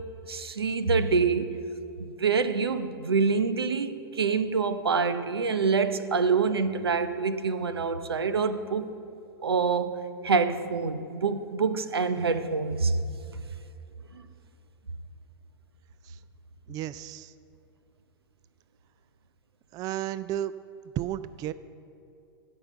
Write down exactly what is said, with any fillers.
see the day where you willingly came to a party and let's alone interact with human outside or book or headphone book books and headphones. Yes, and uh, don't get